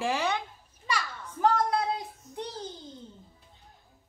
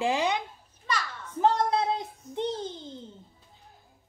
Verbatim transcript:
Then, small letter is D.